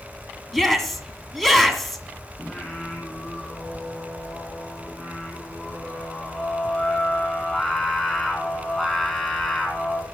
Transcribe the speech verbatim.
Yes! Yes!